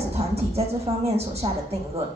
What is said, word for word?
团体在这方面所下的定论。